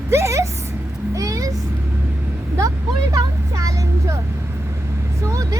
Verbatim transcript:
This is the pull down challenger. So this